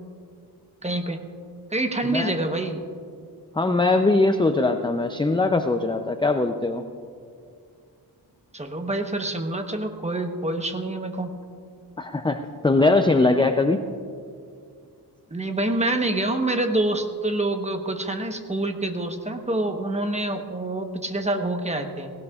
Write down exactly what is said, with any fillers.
कहीं पे, कहीं ठंडी मैं, जगह भाई। हाँ मैं भी ये सोच रहा था, मैं शिमला का सोच रहा था, क्या बोलते हो? चलो भाई फिर शिमला चलो, कोई कोई इशू नहीं है मेरे को। तुम गए हो शिमला क्या कभी? नहीं भाई मैं नहीं गया हूँ, मेरे दोस्त लोग कुछ है ना, स्कूल के दोस्त हैं, तो उन्होंने वो पिछले साल होके आए थे।